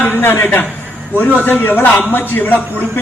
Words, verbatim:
ഇരുന്നാനേട്ടാ ഒരു ദിവസം ഇവളെ അമ്മച്ചി ഇവിടെ കുളിപ്പി